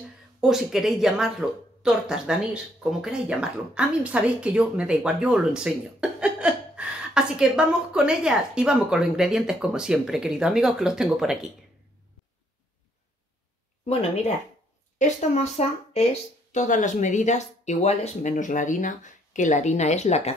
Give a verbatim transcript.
o si queréis llamarlo tortas de anís, como queráis llamarlo. A mí sabéis que yo me da igual, yo os lo enseño. Así que vamos con ellas y vamos con los ingredientes como siempre, queridos amigos, que los tengo por aquí. Bueno, mirad, esta masa es todas las medidas iguales menos la harina, que la harina es la que